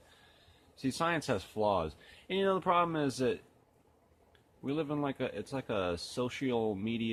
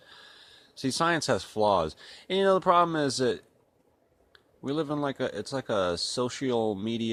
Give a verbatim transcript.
See, science has flaws. And you know, the problem is that we live in like a, it's like a social media